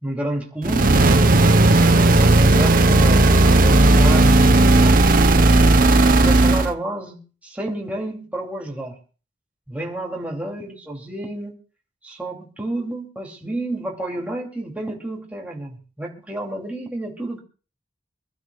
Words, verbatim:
num grande coluna. A falar a base sem ninguém para o ajudar. Vem lá da Madeira, sozinho, sobe tudo, vai subindo, vai para o United, ganha tudo o que tem a ganhar. Vai para o Real Madrid, ganha tudo o que